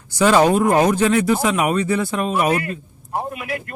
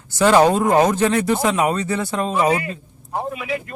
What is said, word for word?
Sir ಅವ್ರು ಅವ್ರ ಜನ ಇದ್ರು ಸರ್, ನಾವು ಇದ್ದಿಲ್ಲ ಸರ್. ಅವ್ರು ಅವ್ರ ಅವ್ರ ಮನೆ